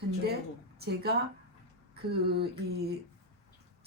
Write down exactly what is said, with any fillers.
근데 중국. 제가 그 이